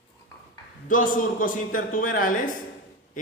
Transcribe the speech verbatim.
dos surcos intertuberales